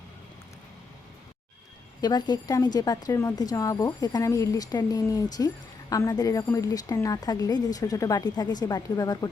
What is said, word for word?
এবার কেকটা আমি যে পাত্রের মধ্যে জমাবো, এখানে আমি ইডলি স্ট্যান্ড নিয়ে নিয়েছি। আপনাদের এরকম ইডলি স্ট্যান্ড না থাকলে যদি ছোটো ছোটো বাটি থাকে সেই বাটিও ব্যবহার করতে